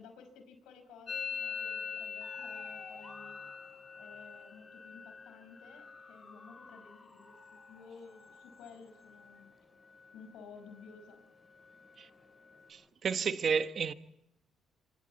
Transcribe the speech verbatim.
Da queste piccole cose fino a quello che potrebbe essere poi eh, molto più impattante, che l'uomo potrebbe esibirsi. Io su quello sono un po' dubbiosa. Pensi che in